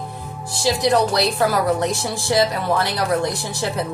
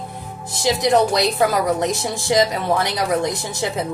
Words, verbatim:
shifted away from a relationship and wanting a relationship and